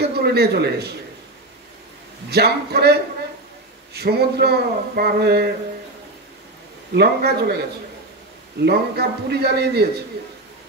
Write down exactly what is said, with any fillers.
তুলে নিয়ে চলে এসে জাম করে সমুদ্র পার হয়ে লঙ্কা চলে গেছে, লঙ্কা পুরি জ্বালিয়ে দিয়েছে,